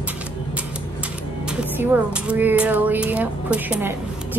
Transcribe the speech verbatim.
You can see we're really pushing it